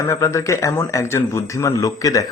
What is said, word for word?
আমি আপনাদেরকে এমন একজন বুদ্ধিমান লোককে দেখা